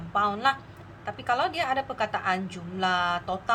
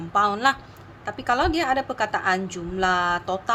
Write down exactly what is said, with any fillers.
compound lah. Tapi kalau dia ada perkataan jumlah, total